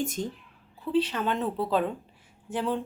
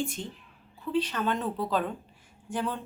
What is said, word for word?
দিয়েছি খুবই সামান্য উপকরণ, যেমন